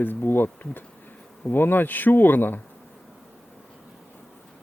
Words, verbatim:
була тут. Вона чорна.